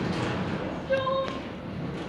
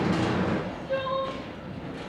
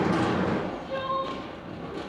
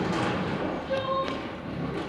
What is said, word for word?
(no speech)